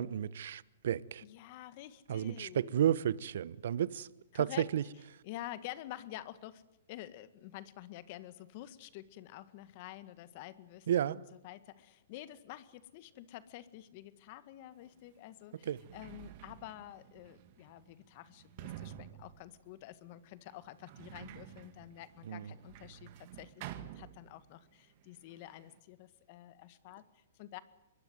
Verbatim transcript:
mit Speck. Ja, richtig. Also mit Speckwürfelchen. Dann wird es tatsächlich... Ja, gerne machen ja auch noch, äh, manche machen ja gerne so Wurststückchen auch noch rein oder Seidenwürstchen ja. und so weiter. Nee, das mache ich jetzt nicht. Ich bin tatsächlich Vegetarier, richtig. Also, okay. ähm, aber äh, ja, vegetarische Würste schmecken auch ganz gut. Also man könnte auch einfach die reinwürfeln, dann merkt man gar mhm. keinen Unterschied tatsächlich und hat dann auch noch die Seele eines Tieres äh, erspart. Von daher